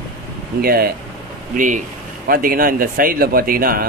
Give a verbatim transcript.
இங்கே இப்படி பார்த்தீங்கன்னா இந்த சைடில் பார்த்தீங்கன்னா